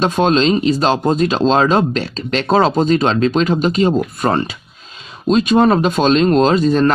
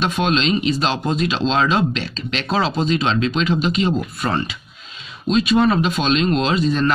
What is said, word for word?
The following is the opposite word of back. Back or opposite word. বিপরীত শব্দ কি হবো? Front. Which one of the following words is a noun?